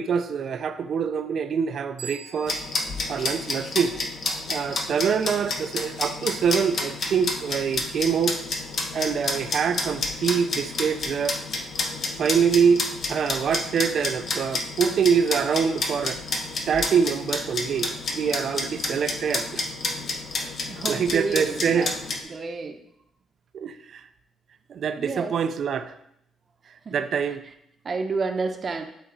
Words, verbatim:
because uh, I have to go to the company. I didn't have a breakfast or lunch, nothing. Uh, seven hours, up to seven, I think I came out and I had some tea, biscuits there. Finally, uh, what said uh, the uh, voting is around for thirty members only. We are already selected. Like that, they said. Great. That Yes, disappoints a lot. That time. I do understand.